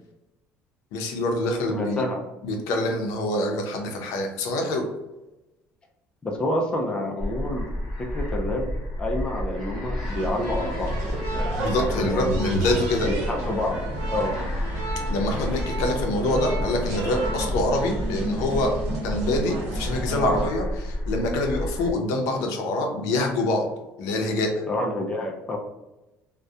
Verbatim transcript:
ميسي برضه داخل بي... سمعتها. بيتكلم ان هو اجمد حد في الحياه، بس هو حلو. بس هو اصلا عموما فكره الراب قايمه على ان هم بيعلوا على بعض، بالظبط، الراب من بدايته كده. بيتحاشوا بعض. اه. لما احمد مكي اتكلم في الموضوع ده قال لك ان الراب اصله عربي، لان هو كان بادئ في شبه الجزيره العربيه، لما كانوا بيقفوا قدام بعض الشعراء بيهجوا بعض اللي هي الهجاء. اه الهجاء طبعا.